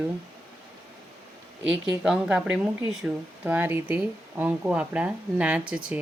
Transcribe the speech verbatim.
એક એક અંક આપણે મૂકીશું તો આ રીતે અંકો આપણા નાચ છે.